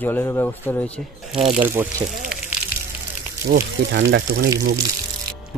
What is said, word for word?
জলেরও ব্যবস্থা রয়েছে। হ্যাঁ জল পড়ছে। ওহ কি ঠান্ডা, একটুখানি মুখ